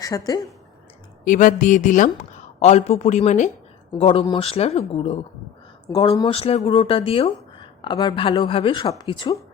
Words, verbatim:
একসাথে এবার দিয়ে দিলাম অল্প পরিমাণে গরম মশলার গুঁড়ো। গরম মশলার গুঁড়োটা দিয়েও আবার ভালোভাবে সব কিছু